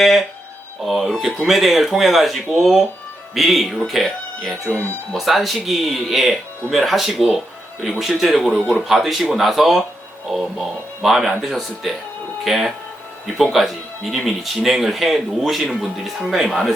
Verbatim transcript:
어, 이렇게 구매 대행을 통해 가지고 미리 이렇게 예, 좀 뭐 싼 시기에 구매를 하시고, 그리고 실제적으로 이거를 받으시고 나서 어, 뭐 마음에 안 드셨을 때 이렇게 리폼까지 미리미리 진행을 해 놓으시는 분들이 상당히 많으세요.